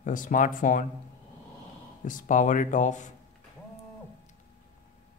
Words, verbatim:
your smartphone, just power it off.